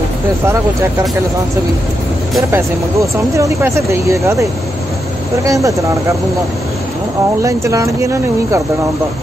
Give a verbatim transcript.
फिर सारा कुछ चेक करके लाइसेंस भी, फिर पैसे मंगो। समझ रहे हो, पैसे देईए काहदे, फिर कहंदा चलान कर दूँगा। ਹੁਣ ऑनलाइन चलान भी इन्होंने उही कर देना होंदा।